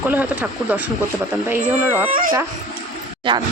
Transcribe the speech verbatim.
করলে হয়তো ঠাকুর দর্শন করতে পারতাম। তো এই যে হলো রথটা, চাঁদ